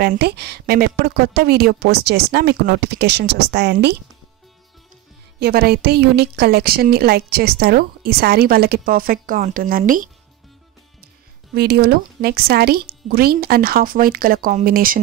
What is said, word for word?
అంటే మేము ఎప్పుడు కొత్త వీడియో పోస్ట్ చేసినా మీకు నోటిఫికేషన్స్ వస్తాయండి. ఎవరైతే యూనిక్ కలెక్షన్ని లైక్ చేస్తారో ఈ శారీ వాళ్ళకి పర్ఫెక్ట్గా ఉంటుందండి. వీడియోలో next sari green and half white colour combination